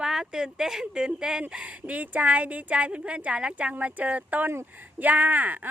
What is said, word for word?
ว่าตื่นเต้นตื่นเต้นดีใจดีใจเพื่อนๆจ๋ารักจังมาเจอต้นหญ้า